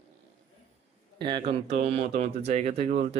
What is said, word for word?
এখন তো মতামতের জায়গা থেকে বলতে